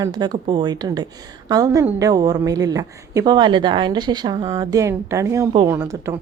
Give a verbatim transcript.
കല്യാണത്തിനൊക്കെ പോയിട്ടുണ്ട്. അതൊന്നും എൻ്റെ ഓർമ്മയിലില്ല. ഇപ്പോൾ വലുതായതിൻ്റെ ശേഷം ആദ്യമായിട്ടാണ് ഞാൻ പോണത് കേട്ടോ.